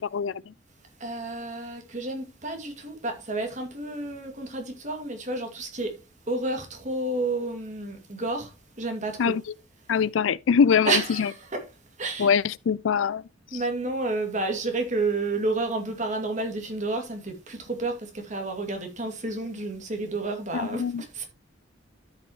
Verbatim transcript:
pas regarder? Euh, que j'aime pas du tout. Bah, ça va être un peu contradictoire, mais tu vois, genre tout ce qui est horreur trop hum, gore, j'aime pas trop. Ah oui, ah oui, pareil. Ouais, moi aussi, j'aime. Ouais, je peux pas. Maintenant, euh, bah, je dirais que l'horreur un peu paranormale des films d'horreur, ça me fait plus trop peur parce qu'après avoir regardé quinze saisons d'une série d'horreur, bah,